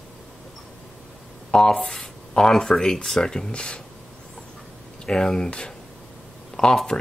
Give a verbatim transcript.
off, on for eight seconds, and off for